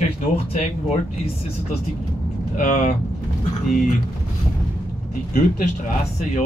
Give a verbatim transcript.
euch noch zeigen wollte, ist also, dass die, äh, die, die Goethestraße ja